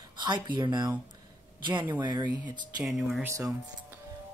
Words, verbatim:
Hi, Peter now. January. It's January, so